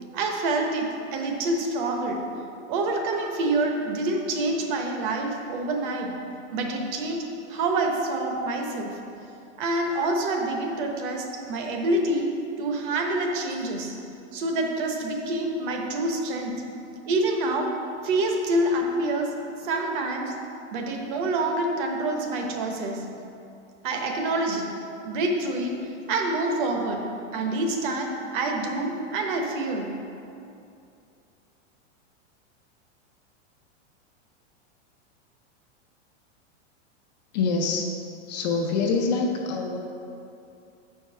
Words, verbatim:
I felt it a little stronger. Overcoming fear didn't change my life overnight, but it changed how I saw myself. And also, I began to trust my ability to handle the changes. So that trust became my true strength. Even now, fear still appears sometimes, but it no longer controls my choices. I acknowledge it, breathe through it, and move forward. And each time I do, and I feel. Yes. So fear is like a